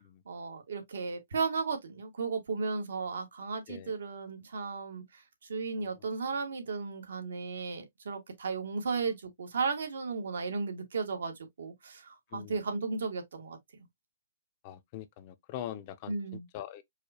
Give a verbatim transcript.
음. 어 이렇게 표현하거든요. 그러고 보면서 '아 네. 강아지들은 참 주인이 어. 어떤 사람이든 간에 저렇게 다 용서해 주고 사랑해 주는구나.' 이런 게 느껴져 가지고 아 되게 음. 감동적이었던 것 같아요. 아 그니깐요. 그런 약간 음. 진짜 이